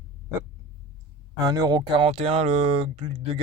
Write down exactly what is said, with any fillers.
un euro quarante et un le de